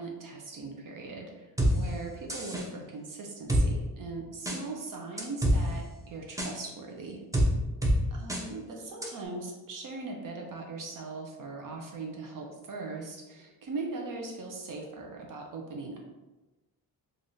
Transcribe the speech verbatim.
testing period where people look for consistency and small signs that you're trustworthy. Um, but sometimes sharing a bit about yourself or offering to help first can make others feel safer about opening up.